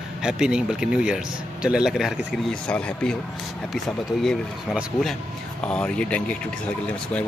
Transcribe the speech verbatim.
Happy नहीं बल्कि new years. चलो अल्लाह करे हर किसी के लिए इस साल हैप्पी हो, हैप्पी साबित हो। ये हमारा स्कूल है और ये डेंगू एक्टिविटी से स्कूल है।